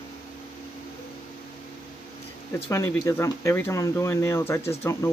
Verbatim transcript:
It's funny because I'm every time I'm doing nails, I just don't know